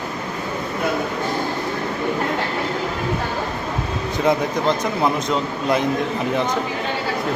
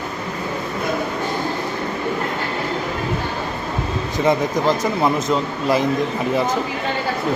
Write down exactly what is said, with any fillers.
সেটা দেখতে পাচ্ছেন, মানুষজন লাইন দিয়ে দাঁড়িয়ে আছে।